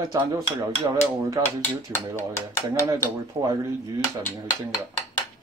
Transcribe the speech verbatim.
灒咗食油之後咧，我會加少少調味落去嘅，陣間咧就會鋪喺嗰啲魚上面去蒸㗎。